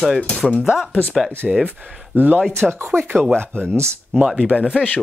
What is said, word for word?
So from that perspective, lighter, quicker weapons might be beneficial.